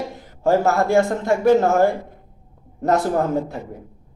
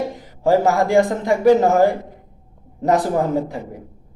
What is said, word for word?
হয় মাহাদি হাসান থাকবে, না হয় নাসুম আহমেদ থাকবে।